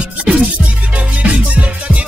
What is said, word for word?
Keep it down in the